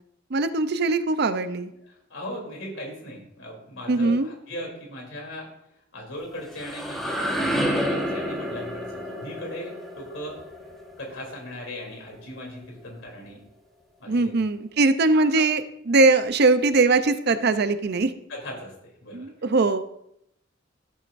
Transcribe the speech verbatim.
मला तुमची शैली खूप आवडली. अहो, हे काहीच नाही. अ, हं, माझं हं. भाग्य की माझ्या आजोळकडचे आणि माझ्या आईकडचे आणि वडिलांकडचे दोन्हीकडे लोकं कथा सांगणारे आणि आजी माझी कीर्तनकारिणी. हं, माझे हं. कीर्तन म्हणजे दे शेवटी देवाचीच कथा झाली की नाही? कथाच असते. बरोबर. हो.